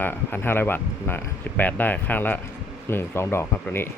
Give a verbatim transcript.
พันห้าร้อยวัตต์นะสิบแปดได้ข้างละหนึ่งสองดอกครับตัวนี้